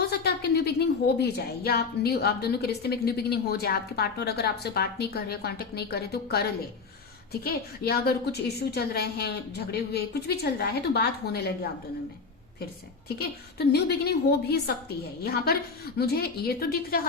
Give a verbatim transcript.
हो सकता है आपकी न्यू बिगनिंग हो भी जाए, या आप न्यू आप दोनों के रिश्ते में एक न्यू बिगनिंग हो जाए। आपके पार्टनर अगर आपसे बात नहीं कर रहे, कांटेक्ट नहीं कर रहे तो कर ले, ठीक है। या अगर कुछ इश्यू चल रहे हैं, झगड़े हुए, कुछ भी चल रहा है तो बात होने लगे आप दोनों में फिर से, ठीक है। तो न्यू बिगिनिंग हो भी सकती है। यहाँ पर मुझे ये तो दिख रहा